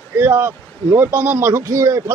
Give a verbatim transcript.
এয়া নৈ পামৰ মানুহখিনিয়ে